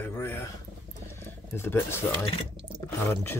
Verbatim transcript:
Over here is the bits that I haven't